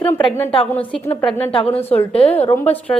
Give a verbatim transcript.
சீக்கிரம் ப்ரெக்னென்ட் ஆகணும் சீக்கிரம் ப்ரெக்னென்ட் ஆகணும்னு சொல்லிட்டு ரொம்ப ஸ்ட்ரெஸ்